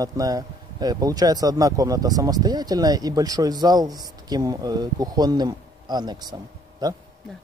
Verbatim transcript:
Получается одна комната самостоятельная и большой зал с таким кухонным аннексом. Да? Да.